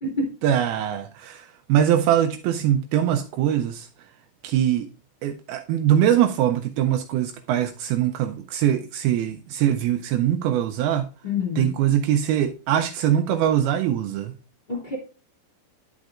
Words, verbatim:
Tá. Mas eu falo, tipo assim, tem umas coisas que. é, a- Do mesma forma que tem umas coisas que parece que você nunca. Que você, que você, você viu e que você nunca vai usar, tem Uhum. coisa que você acha que você nunca vai usar e usa. Ok.